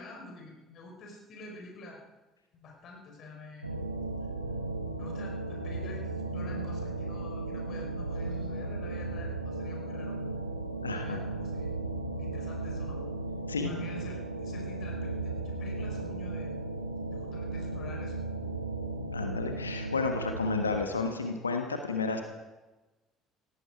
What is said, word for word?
de que me gusta ese estilo de película bastante. O sea, me, me gustan las películas que exploran cosas que no, que no, puede- no podrían suceder en la vida real, o sería muy raro. Al menos me parece interesante eso, ¿no? Y más Sí, bien es el, es el fin de, las, pe- de muchas películas, según yo, de, de justamente explorar eso. ándale. Bueno, pues recomendable. Son cincuenta primeras